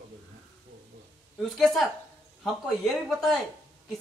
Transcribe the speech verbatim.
उसके साथ हमको ये भी पता है